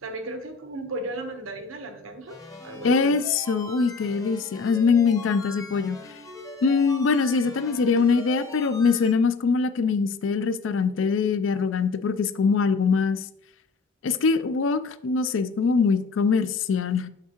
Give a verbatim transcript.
También creo que un pollo a la mandarina, a la naranja, algo así. Eso, uy, qué delicia. Es- Me, me encanta ese pollo. Mm, bueno, sí, esa también sería una idea, pero me suena más como la que me dijiste del restaurante de, de Arrogante, porque es como algo más. Es que Wok, no sé, es como muy comercial.